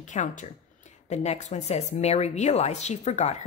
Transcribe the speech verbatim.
counter. The next one says, Mary realized she forgot